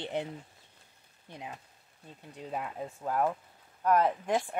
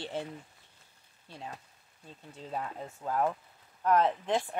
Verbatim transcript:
and, you know, you can do that as well. Uh, this